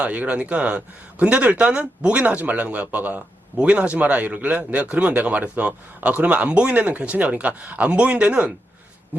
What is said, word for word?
얘기를 하니까 근데도 일단은 목에는 하지 말라는 거야 아빠가. 목에는 하지 마라 이러길래 내가 그러면 내가 말했어. 아 그러면 안 보이는 데는 괜찮냐 그러니까 안 보이는 데는